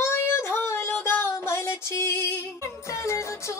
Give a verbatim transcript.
ఆయుధాలుగా మలచి